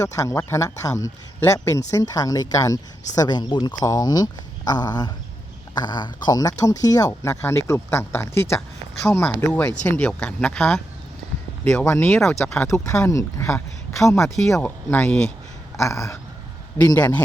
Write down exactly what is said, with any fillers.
ที่ยวทางวัฒนธรรมและเป็นเส้นทางในการแสวงบุญของอ่าอ่าของนักท่องเที่ยวนะคะในกลุ่มต่างๆที่จะเข้ามาด้วยเช่นเดียวกันนะคะเดี๋ยววันนี้เราจะพาทุกท่านนะคะเข้ามาเที่ยวในดินแดนแห่ง